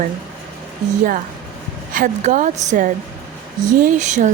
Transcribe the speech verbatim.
Yeah, had God said, "Ye shall